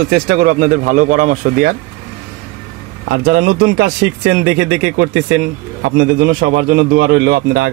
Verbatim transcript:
চেষ্টা করব আপনাদের ভালো পরামর্শ দেওয়ার। আর যারা নতুন কাজ শিখছেন, দেখে দেখে করতেছেন, আপনাদের জন্য সবার জন্য দোয়া রইল। আপনারা